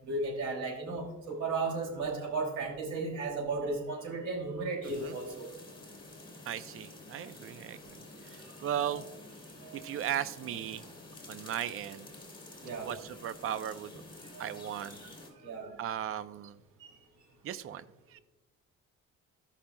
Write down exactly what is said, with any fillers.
Do you get that? Like, you know, superpowers is much about fantasy as about responsibility and humanity also. I see. I agree. I agree. Well, if you ask me on my end, what Yeah, superpower would I want? yeah. Um, just one.